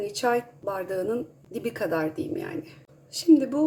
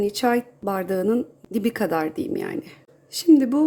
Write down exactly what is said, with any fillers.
Çay bardağının dibi kadar diyeyim yani. Şimdi bu